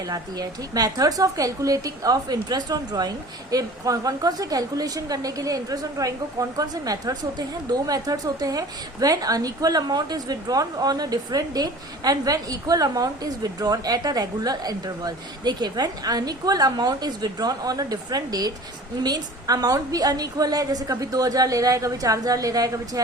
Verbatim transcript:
कहलाती है। ठीक, methods of calculating of interest on drawing, कौन कौन कौन से कैलकुलेशन करने के लिए इंटरेस्ट ऑन ड्राइंग को कौन कौन से मेथड्स होते हैं? दो मेथड्स होते हैं, when unequal amount is withdrawn on a different date and when equal amount is withdrawn at a regular interval. देखिए, when unequal amount is withdrawn on a different that means amount भी unequal है, जैसे कभी दो हजार ले रहा है, कभी चार हजार ले रहा है, कभी छह